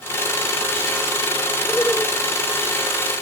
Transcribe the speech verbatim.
(no speech)